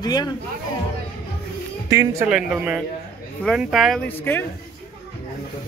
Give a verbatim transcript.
तीन सिलेंडर में front tyre इसके